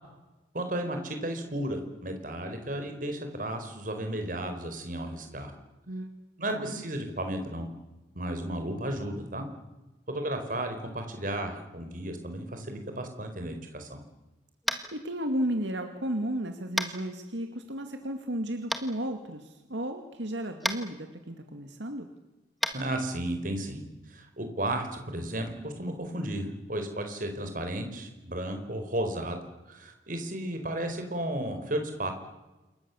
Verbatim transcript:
Quanto a hematita é escura, metálica e deixa traços avermelhados assim ao riscar. Não é Hum. preciso de equipamento não, mas uma lupa ajuda, tá? Fotografar e compartilhar com guias também facilita bastante a identificação. E tem algum mineral comum nessas regiões que costuma ser confundido com outros ou que gera dúvida para quem está começando? Ah, sim, tem sim. O quartzo, por exemplo, costuma confundir, pois pode ser transparente, branco ou rosado, e se parece com feldspato.